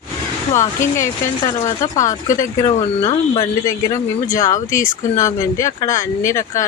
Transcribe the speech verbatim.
Walking అయిపోయిన తర్వాత park దగ్గర ఉన్న బండి దగ్గర మేము జావ తీసుకున్నామండి. అక్కడ అన్ని రకాల